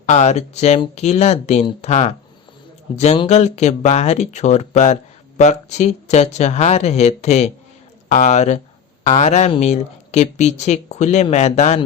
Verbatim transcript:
और चमकीला दिन था। जंगल के बाहरी छोर पर पक्षी चहचहा रहे थे और आरा मिल के पीछे खुले मैदान